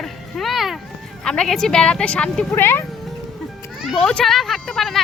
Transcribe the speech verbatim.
হ্যাঁ আমরা গেছি বেড়াতে শান্তিপুরে। বউ ছাড়া থাকতে পারে না।